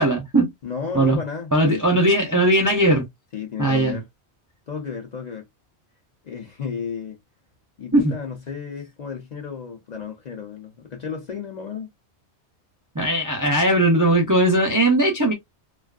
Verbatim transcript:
Ojalá. No, ¿O no, para no? nada. ¿O no, ti- o no tiene, o no tiene nada que ver? Sí, tiene Ah, todo que ya. ver. Todo que ver, todo que ver. Eh, y puta, no sé, es como del género. Puta, no, es un género. ¿No? ¿Cachai los seinen más o menos? Ay, ay, ay, pero no te pongas con eso. Em, de hecho, a mí.